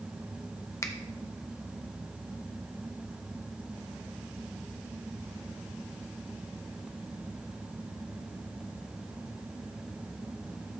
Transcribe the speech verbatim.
(no speech)